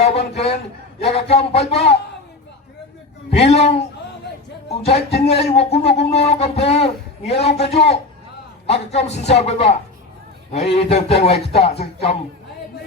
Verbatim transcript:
Laban keren yang akan palpa bilang usai tinggal wakuno kuno kamper ngelong kejo akan sensar palpa. Nah ini tentang like tak sekam